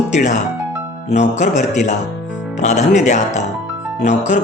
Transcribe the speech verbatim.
तिढा नौकर भरतीला प्राधान्य द्या आता. नौकर